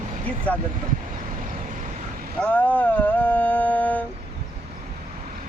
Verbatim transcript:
गीत सादर करतो.